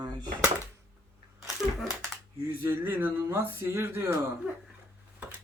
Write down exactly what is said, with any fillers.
yüz elli inanılmaz sihir diyor.